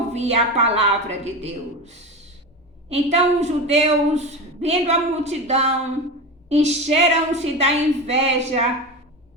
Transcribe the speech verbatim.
ouve a palavra de Deus. Então os judeus, vendo a multidão, encheram-se da inveja